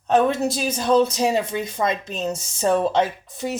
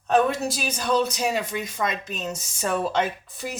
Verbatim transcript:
I wouldn't use a whole tin of refried beans, so I freeze